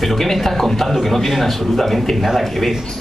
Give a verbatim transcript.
¿Pero qué me estás contando que no tienen absolutamente nada que ver?